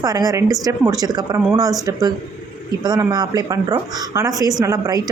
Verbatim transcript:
பாருங்கள் ரெண்டு ஸ்டெப் முடிச்சதுக்கப்புறம் மூணாவது ஸ்டெப்பு இப்போ தான் நம்ம அப்ளை பண்ணுறோம். ஆனால் ஃபேஸ் நல்லா பிரைட்டாக